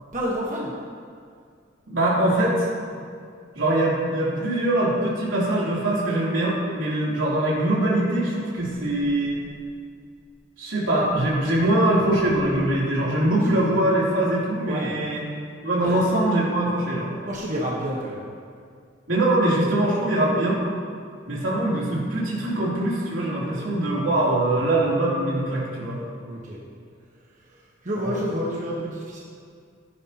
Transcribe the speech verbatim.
Pas d'enfant? Bah, en fait, genre, il y a, il y a plusieurs petits passages de phase que j'aime bien, mais le- genre dans la globalité, je trouve que c'est. Je sais pas, j'ai j'ai moins accroché dans la globalité. Genre, j'aime beaucoup la voix, les phases et tout, Ouais. mais ouais, dans l'ensemble, j'ai moins accroché. Genre. Moi, je trouve qu'il rappe bien quand même. Mais non, mais justement, je trouve qu'il rappe bien, mais ça manque de ce petit truc en plus, tu vois, j'ai l'impression de waouh, euh, là, l'album met une claque, tu vois. Ok. Je vois, je vois, tu es un peu difficile.